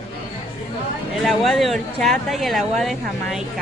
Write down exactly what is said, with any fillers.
El agua de horchata y el agua de Jamaica.